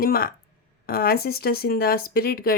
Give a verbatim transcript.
ನಿಮ್ಮ ಆನ್ಸಿಸ್ಟರ್ಸಿಂದ spirit guide